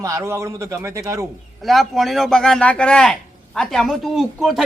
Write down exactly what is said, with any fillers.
મારું આગળ હું તો ગમે તે કરું. એટલે આ પાણીનો બગાડ ના કરાય. આ તેમાં તું ઉક્કો